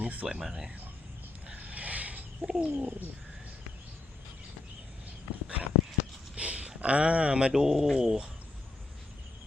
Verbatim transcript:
นี่สวยมากเลยครับอ่ามาดู